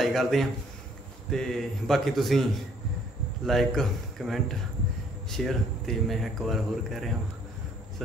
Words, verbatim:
Try करते हैं। तो बाकी तुसीं लाइक कमेंट शेयर, तो मैं एक बार होर कह रहा हाँ